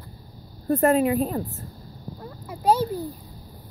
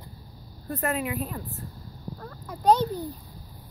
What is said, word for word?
Who's that in your hands? A baby.